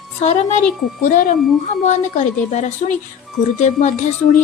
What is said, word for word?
ସର ମାରି କୁକୁରର ମୁହଁ ବନ୍ଦ କରିଦେବାର ଶୁଣି ଗୁରୁଦେବ ମଧ୍ୟ ଶୁଣି